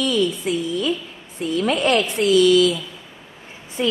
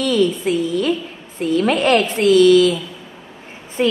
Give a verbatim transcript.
สีสีไม่เอกสี่